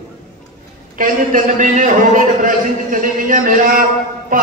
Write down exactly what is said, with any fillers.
कहते तीन महीने हो गए डिप्रेशन च चली गई मेरा